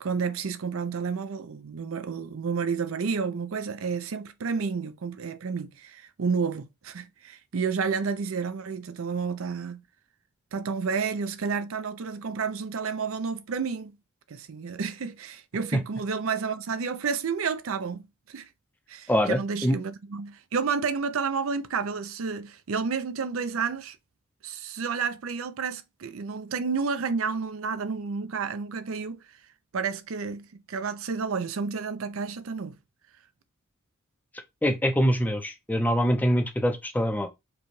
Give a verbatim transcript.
quando é preciso comprar um telemóvel, o meu, ma- o meu marido avaria ou alguma coisa, é sempre para mim, eu compro- é para mim, o novo. E eu já lhe ando a dizer, oh marido, o telemóvel está tá tão velho, se calhar está na altura de comprarmos um telemóvel novo para mim. Porque assim eu fico com o modelo mais avançado e ofereço-lhe o meu, que está bom. Que eu não Ora, deixei o meu telemóvel. Eu mantenho o meu telemóvel impecável. Se, ele mesmo tendo dois anos, se olhares para ele, parece que não tem nenhum arranhão, não- nada, nu- nunca, nunca caiu. Parece que, que acabou de sair da loja. Se eu meter dentro da caixa, está novo. é, é como os meus. Eu normalmente tenho muito cuidado com os telemóveis.